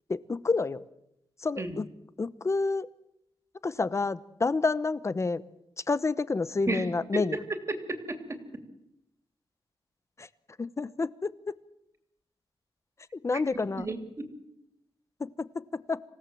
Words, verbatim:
で、浮くのよ。その、ううん。浮く高さがだんだんなんかね、近づいてくの、水面が目に。なんでかな？